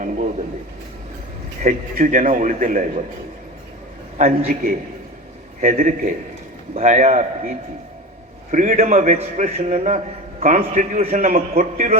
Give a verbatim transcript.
ಅನುಭವದಲ್ಲಿ ಹೆಚ್ಚು ಜನ ಉಳಿದಿಲ್ಲ. ಇವತ್ತು ಅಂಜಿಕೆ, ಹೆದರಿಕೆ, ಭಯ, ಭೀತಿ, ಫ್ರೀಡಮ್ ಆಫ್ ಎಕ್ಸ್ಪ್ರೆಷನನ್ನು ಕಾನ್ಸ್ಟಿಟ್ಯೂಷನ್ ನಮಗೆ ಕೊಟ್ಟಿರೋ